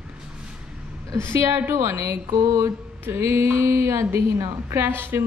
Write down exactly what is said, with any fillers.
C R two भनेको चाहिँ याद देखिन, क्र्यास